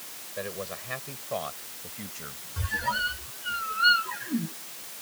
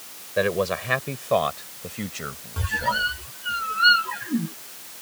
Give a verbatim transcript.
that it was a happy thought, the future will show.